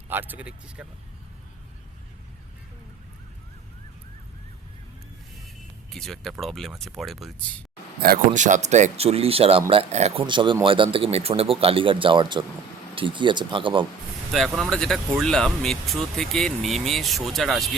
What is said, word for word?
আর চোখে দেখছিস কেন? কিছু একটা প্রবলেম আছে, পরে বলছি। এখন সাতটা একচল্লিশ আর আমরা এখন সবে ময়দান থেকে মেট্রো নেব কালীঘাট যাওয়ার জন্য। ঠিকই আছে, ফাঁকা পাবো। তো এখন আমরা যেটা করলাম, মেট্রো থেকে নেমে সোজা রাসবিহারী